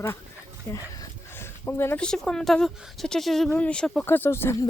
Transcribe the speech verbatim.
Dobra, nie. W ogóle napiszcie w komentarzu, czy chcecie, żebym mi się pokazał zęby.